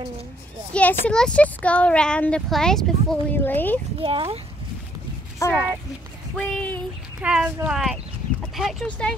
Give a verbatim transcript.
Yeah. yeah, so let's just go around the place before we leave. Yeah. So right. we have like a petrol station.